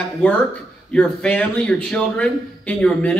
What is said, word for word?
at work, your family, your children, in your ministry.